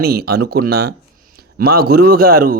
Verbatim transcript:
అని అనుకున్నా మా గురువుగారు